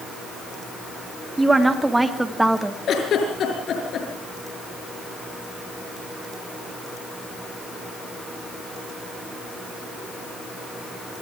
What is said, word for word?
You are not the wife of Baldo.